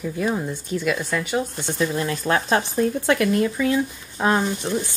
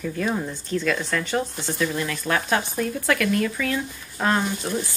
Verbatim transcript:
Review, and this Keysgut Essentials. This is the really nice laptop sleeve. It's like a neoprene, um, so it's